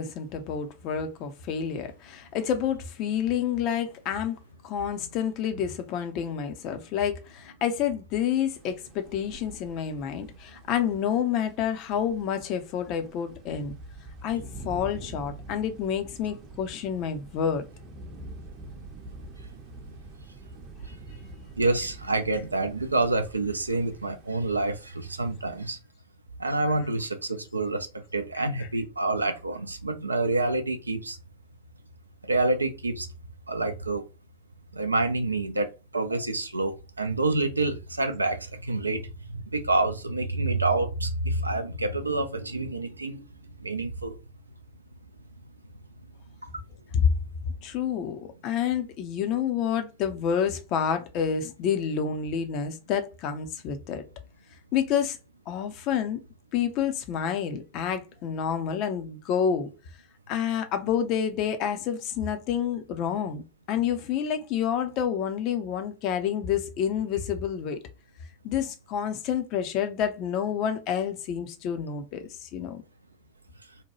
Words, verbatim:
Isn't about work or failure. It's about feeling like I'm constantly disappointing myself. Like I said, these expectations in my mind, and no matter how much effort I put in, I fall short, and it makes me question my worth. Yes, I get that because I feel the same with my own life sometimes. And I want to be successful, respected, and happy all at once. But uh, reality keeps reality keeps uh, like uh, reminding me that progress is slow, and those little setbacks accumulate because making me doubt if I am capable of achieving anything meaningful. True. And you know what? The worst part is the loneliness that comes with it. Because often people smile, act normal, and go uh, about their day as if it's nothing wrong. And you feel like you're the only one carrying this invisible weight, this constant pressure that no one else seems to notice, you know.